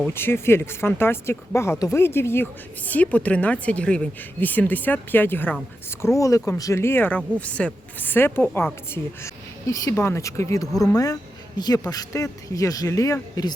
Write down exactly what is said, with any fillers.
Фелікс Фантастик, багато видів їх, всі по тринадцять гривень, вісімдесят п'ять грам, з кроликом, желе, рагу, все, все по акції. І всі баночки від гурме, є паштет, є желе, різні.